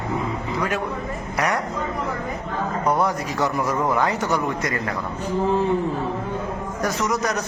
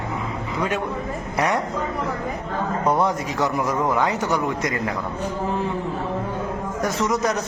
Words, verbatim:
তুমি এটা হ্যাঁ বাবা যে কি কর্ম করবো আমি তো কর্ম করতে পারি না এখন সুরত